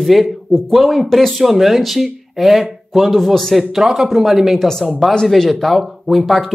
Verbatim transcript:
ver o quão impressionante é quando você troca para uma alimentação base vegetal, o impacto